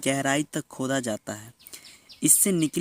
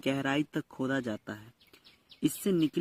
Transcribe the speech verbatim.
गहराई तक खोदा जाता है। इससे निकली